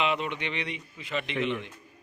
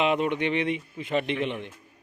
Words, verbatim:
ਆਦ ਉੜਦੀ ਆ ਵੀ ਇਹਦੀ ਕੋਈ ਛਾਡੀ ਗੱਲਾਂ ਦੇ।